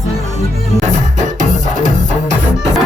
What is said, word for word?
(no speech)